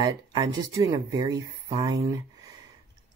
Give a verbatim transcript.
But I'm just doing a very fine